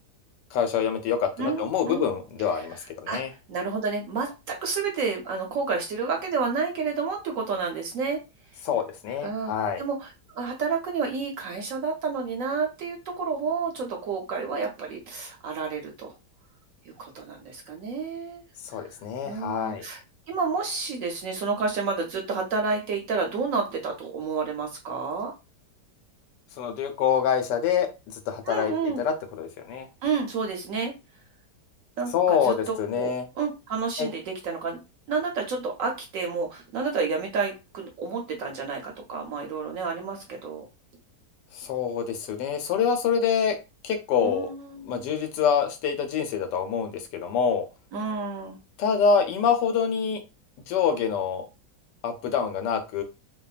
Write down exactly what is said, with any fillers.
会社を辞めてよかったなって思う部分ではありますけどね。なるほどね。全く全てあの後悔してるわけではないけれどもっていうことなんですね。そうですね。はい。でも働くにはいい会社だったのになっていうところをちょっと後悔はやっぱりあられるということなんですかね。そうですね。はい。今もしですね、その会社でまだずっと働いていたらどうなってたと思われますか？その旅行会社でずっと働いていたらってことですよね。うん、うん、そうですね。なんかそうでずっとすこね。う、うん、楽しんでできたのか、なんだったらちょっと飽きて、もうなんだったら辞めたいく思ってたんじゃないかとか、まあいろいろね、ありますけど。そうですね。それはそれで結う構、まあ、ん、充実はしていた人生だとは思うんですけども、うん、ただ今ほどに上下のアップダウンがなく、